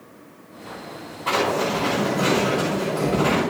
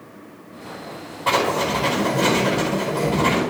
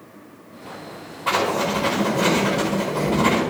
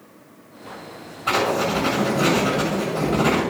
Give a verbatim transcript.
(no speech)